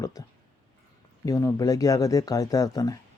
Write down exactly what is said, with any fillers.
ಇವನು ಬೆಳಗ್ಗೆ ಆಗದೆ ಕಾಯ್ತಾ ಇರ್ತಾನೆ.